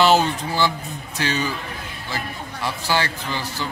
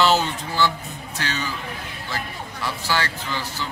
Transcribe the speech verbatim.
I want to like upside to